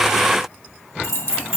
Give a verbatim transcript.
(no speech)